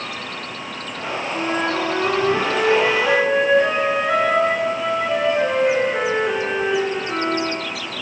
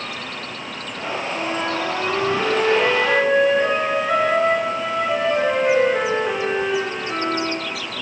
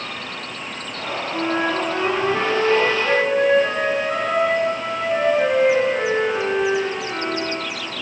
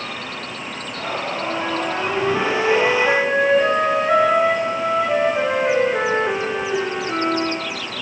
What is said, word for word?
(no speech)